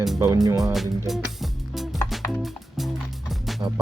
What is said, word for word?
Baon nyo nga rin dyan.